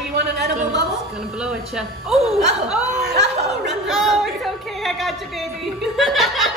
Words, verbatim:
You want an edible gonna, bubble? It's gonna blow at you. Oh! Oh! Oh! Oh, oh, it's okay. I got you, baby.